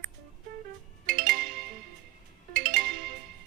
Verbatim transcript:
(no speech)